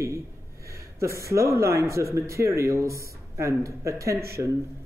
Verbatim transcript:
The flow lines of materials and attention